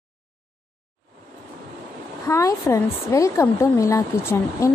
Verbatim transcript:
Hi friends, welcome to Mila Kitchen.